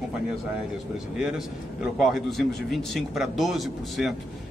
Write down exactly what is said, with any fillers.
companhias aéreas brasileiras, pelo qual reduzimos de vinte e cinco por cento para doze por cento